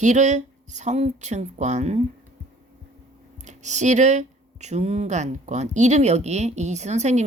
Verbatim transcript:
B를 성층권, C를 중간권. 이름 여기 이 선생님